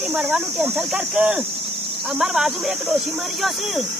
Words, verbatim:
મળવાનું કેન્સલ કર કે અમાર બાજુમાં એક ડોશી મરી ગયો છે